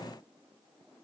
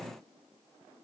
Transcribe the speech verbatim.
(no speech)